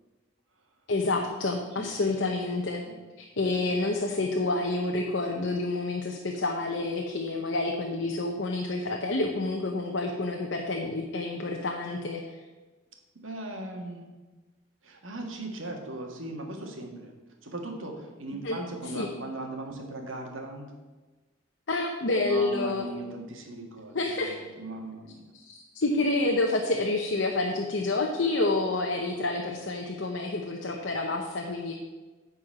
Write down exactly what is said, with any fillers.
Esatto, assolutamente. E non so se tu hai un ricordo di un momento speciale che magari hai condiviso con i tuoi fratelli o comunque con qualcuno che per te è importante. Beh, ah sì, certo, sì, ma questo sempre. Soprattutto in Mh, infanzia quando sì. quando andavamo sempre a Gardaland. Ah, Mamma mia, bello! tantissimi ricordi veramente, mamma mia. Ci credo, face riuscivi a fare tutti i giochi o eri tra le persone tipo me che purtroppo era bassa, quindi